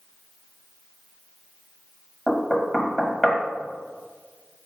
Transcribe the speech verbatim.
(no speech)